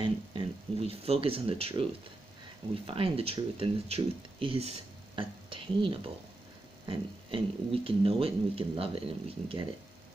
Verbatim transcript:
and, and we focus on the truth, and we find the truth, and the truth is attainable, and, and we can know it, and we can love it, and we can get it.